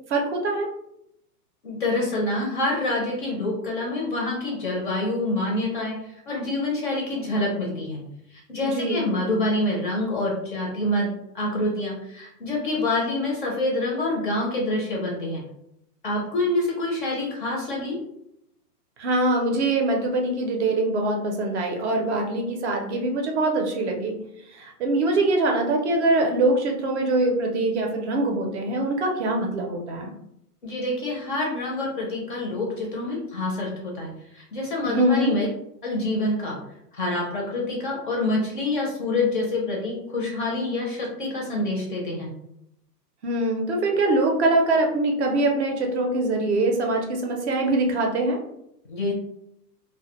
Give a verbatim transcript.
फ़र्क होता है? दरअसल ना हर राज्य की लोक कला में वहाँ की जलवायु, मान्यताएं और जीवन शैली की झलक मिलती है। जैसे कि जी। मधुबनी में रंग और जातिमत आकृतियां, जबकि वाली में सफेद रंग और गांव के दृश्य बनते हैं। आपको इनमें से कोई शैली खास लगी? हाँ, मुझे मधुबनी की डिटेलिंग बहुत पसंद आई और वारली की सादगी भी मुझे बहुत अच्छी लगी। अम, ये मुझे ये जानना था कि अगर लोक चित्रों में जो ये प्रतीक या फिर रंग होते हैं, उनका क्या मतलब होता है? जी देखिए, हर रंग और प्रतीक का लोक चित्रों में खास अर्थ होता है। जैसे हुँ, मधुबनी हुँ। में जल जीवन का, हरा प्रकृति का और मछली या सूरज जैसे प्रतीक खुशहाली या शक्ति का संदेश देते हैं। हुँ, तो फिर क्या लोक कलाकार अपनी कभी अपने चित्रों के ज़रिए समाज की समस्याएँ भी दिखाते हैं? जी